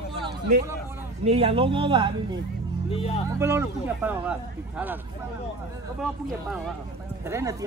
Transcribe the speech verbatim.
နေနေရလုံးကောပါနေနေရဘယ်လိုလုပ်ပြပန်းအောင်ကဒီထားလာဘယ်လိုပြပန်းအောင်ကတရင်နဲ့